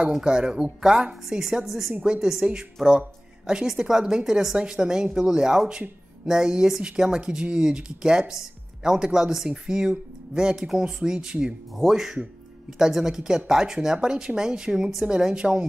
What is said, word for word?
cara, o K seiscentos e cinquenta e seis Pro. Achei esse teclado bem interessante também pelo layout, né? E esse esquema aqui de, de keycaps. É um teclado sem fio, vem aqui com um switch roxo, que está dizendo aqui que é tátil, né? Aparentemente muito semelhante a um